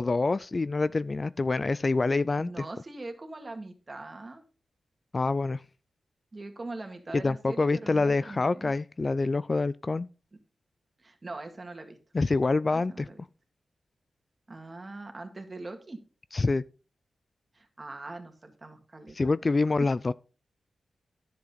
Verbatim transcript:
dos y no la terminaste. Bueno, esa igual iba antes, No, po. sí llegué como a la mitad. Ah, bueno. Llegué como a la mitad Y de la tampoco serie, pero viste no la la de terminé. Hawkeye, la del ojo de halcón. No, esa no la he visto. Esa igual va Esa no antes, la he po. visto. Ah, antes de Loki. Sí. Ah, nos saltamos Sí, caleta. porque vimos las dos.